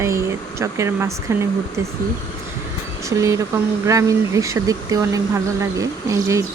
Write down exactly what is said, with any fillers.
এই চকের মাঝখানে ঘুরতেছি। আসলে এরকম গ্রামীণ দৃশ্য দেখতে অনেক ভালো লাগে। এই যে